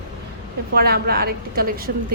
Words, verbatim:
এরপরে আমরা আরেকটি কালেকশন